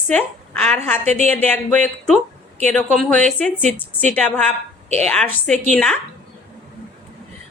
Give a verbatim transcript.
আর হাতে দিয়ে দেখবো একটু কিরকম হয়েছে, চিটচিটা ভাব আসছে কি না।